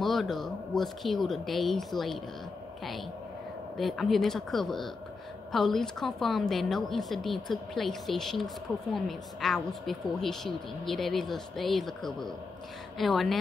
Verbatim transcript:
mother was killed days later. Okay, that I'm here. There's a cover up. Police confirmed that no incident took place at Shanks' performance hours before his shooting. Yeah, that is a that is a cover up. And now.